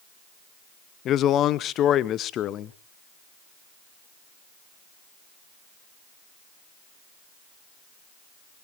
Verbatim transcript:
It is a long story, Miss Sterling.